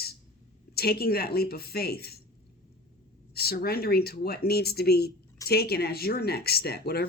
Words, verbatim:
taking that leap of faith, surrendering to what needs to be taken as your next step, whatever